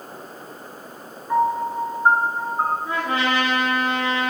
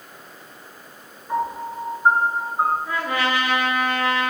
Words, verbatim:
(no speech)